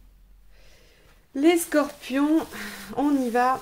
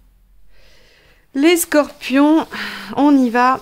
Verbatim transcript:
Les scorpions, on y va.